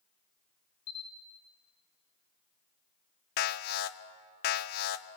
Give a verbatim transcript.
(no speech)